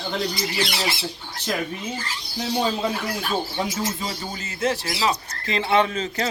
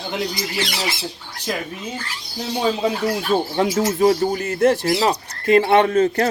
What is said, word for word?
اغلبيه ديال الناس الشعبيين. المهم غندوزو غندوزو هاد الوليدات هنا. كاين ارلوكان